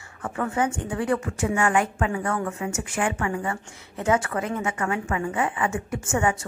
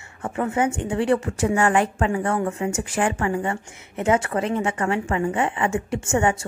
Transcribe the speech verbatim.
அப்புறம் ஃப்ரெண்ட்ஸ் இந்த வீடியோ பிடிச்சிருந்தா லைக் பண்ணுங்கள், உங்கள் ஃப்ரெண்ட்ஸுக்கு ஷேர் பண்ணுங்கள். ஏதாச்சும் குறைங்க இருந்தால் கமெண்ட் பண்ணுங்கள். அதுக்கு டிப்ஸ் ஏதாச்சும்